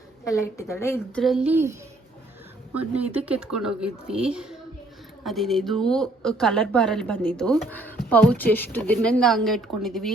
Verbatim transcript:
ಎಲ್ಲ ಇಟ್ಟಿದ್ದಾಳೆ. ಇದರಲ್ಲಿ ಮೊನ್ನೆ ಇದಕ್ಕೆ ಎತ್ಕೊಂಡು ಹೋಗಿದ್ವಿ, ಅದಿದೆ ಇದು ಕಲರ್ ಬಾರಲ್ಲಿ ಬಂದಿದ್ದು ಪೌಚ್. ಎಷ್ಟು ದಿನದಿಂದ ಹಂಗೆ ಇಟ್ಕೊಂಡಿದ್ದೀವಿ.